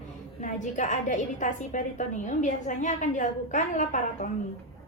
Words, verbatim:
Nah, jika ada iritasi peritoneum, biasanya akan dilakukan laparotomi.